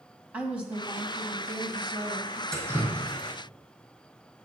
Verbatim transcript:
I was the one who really deserved.